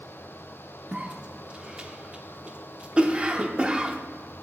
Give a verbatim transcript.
(no speech)